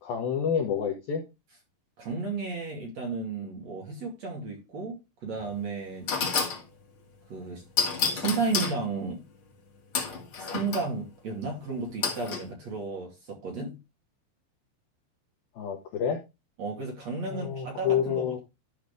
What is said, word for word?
강릉에 뭐가 있지? 강릉에 일단은 뭐 해수욕장도 있고 그 다음에 그 신사임당 상강이었나? 그런 것도 있다고 내가 들었었거든. 아, 그래? 어 그래서 강릉은 어, 바다 같은 거